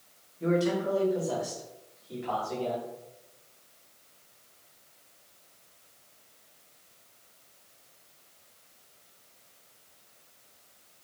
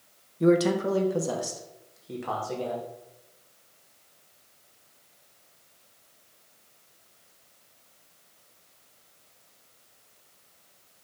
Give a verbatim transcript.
You are temporarily possessed. He paused again.